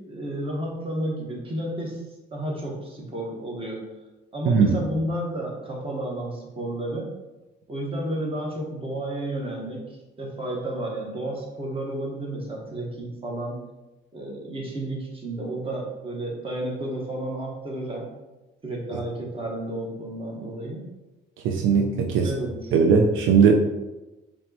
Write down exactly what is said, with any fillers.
Eee, rahatlama gibi. Pilates daha çok spor oluyor ama Hımm. mesela bunlar da kapalı alan sporları. O yüzden, böyle, daha çok doğaya yönelmekte fayda var. Yani doğa sporları olabilir mesela trekking falan, eee, yeşillik içinde. O da, böyle, dayanıklılığı falan arttırır hem sürekli hareket hâlinde olduğundan dolayı. Kesinlikle, Güzel kesinlikle olur. öyle. Şimdi